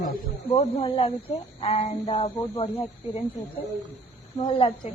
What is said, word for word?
बहुत भल लगुचे एंड बहुत बढ़िया एक्सपीरियंस होते भल लगचे।